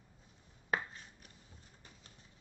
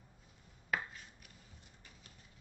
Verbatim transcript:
(no speech)